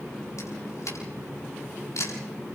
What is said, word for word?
(no speech)